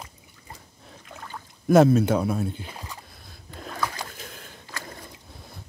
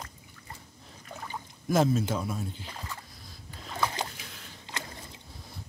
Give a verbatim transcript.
Lämmintä on ainakin.